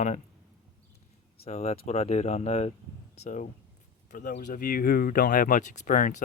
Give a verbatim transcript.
on it. So that's what I did on that. So for those of you who don't have much experience